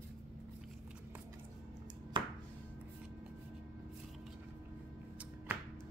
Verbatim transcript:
(no speech)